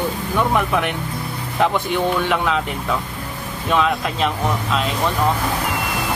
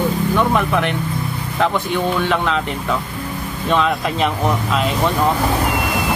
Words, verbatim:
normal pa rin. Tapos i-on lang natin to, yung uh, kanyang on, uh, on off.